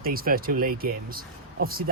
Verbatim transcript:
these first two league games. Obviously,